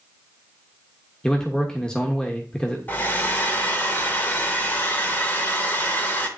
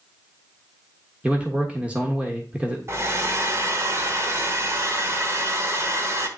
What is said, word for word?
He went to work in his own way because it